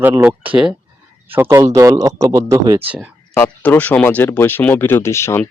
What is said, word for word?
করার লক্ষ্যে সকল দল ঐক্যবদ্ধ হয়েছে। ছাত্র সমাজের বৈষম্য বিরোধী শান্তি